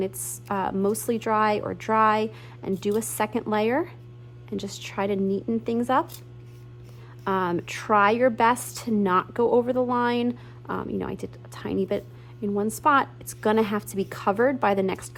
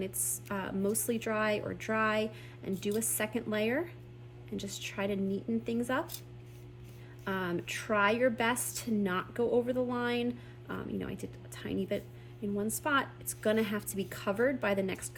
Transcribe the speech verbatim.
it's uh, mostly dry or dry, and do a second layer and just try to neaten things up. Um, try your best to not go over the line. Um, you know, I did a tiny bit in one spot. It's gonna have to be covered by the next